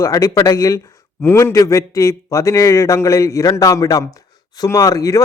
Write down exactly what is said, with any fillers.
அடிப்படையில் மூன்று வெற்றி, பதினேழு இடங்களில் இரண்டாம் இடம். சுமார் இருபது